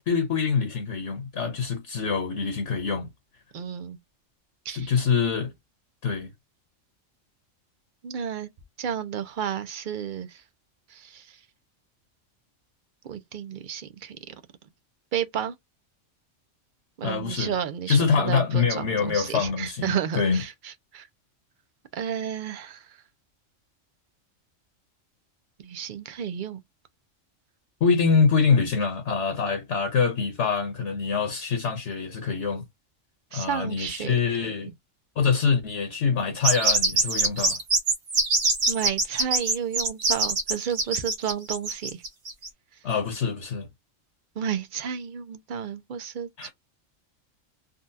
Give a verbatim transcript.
不不一定旅行可以用，啊，就是只有旅行可以用，嗯，就就是对，那这样的话是不一定旅行可以用背包。呃，呃，不是，你说你就是它说不能它没有不装没有没有东西，放东西，对，呃，旅行可以用，不一定不一定旅行啦，啊、打打个比方，可能你要去上学也是可以用，啊、你上学去或者是你也去买菜啊，你也是会用到，买菜又用到，可是不是装东西，啊、不是不是，买菜用到，不是